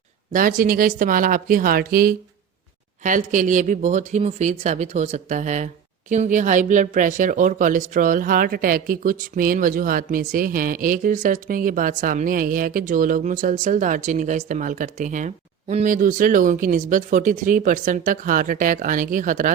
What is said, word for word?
दालचीनी का इस्तेमाल आपकी हार्ट की हेल्थ के लिए भी बहुत ही मुफीद साबित हो सकता है, क्योंकि हाई ब्लड प्रेशर और कोलेस्ट्रॉल हार्ट अटैक की कुछ मेन वजूहात में से हैं। एक रिसर्च में ये बात सामने आई है कि जो लोग मुसलसल दालचीनी का इस्तेमाल करते हैं उनमें दूसरे लोगों की निस्बत तैंतालीस परसेंट तक हार्ट अटैक आने की खतरा